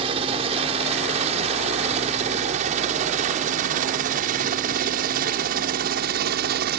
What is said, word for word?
(no speech)